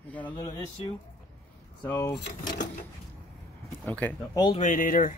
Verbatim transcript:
We got a little issue. So, okay. The old radiator